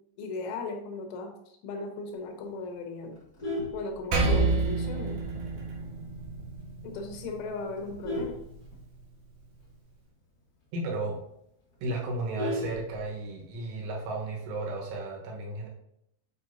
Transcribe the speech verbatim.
ideales, cuando todas van a funcionar como deberían, bueno, como deberían funcionar. Entonces siempre va a haber un problema. Y pero, y las comunidades cerca y, y la fauna y flora, o sea, también